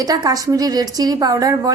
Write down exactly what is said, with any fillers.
এটা Kashmiri red chilli powder বলে।